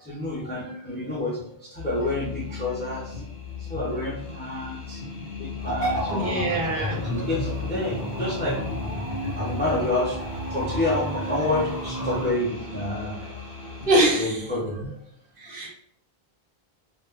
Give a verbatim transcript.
So no, you can you know what? Start by wearing big trousers, start by wearing pants, big pants, you know. Yeah. To get then just like I'm a man of the house, continue on- onward, stop wearing uh, what do you call it?